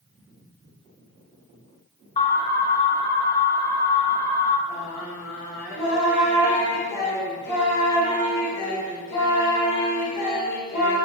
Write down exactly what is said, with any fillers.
(no speech)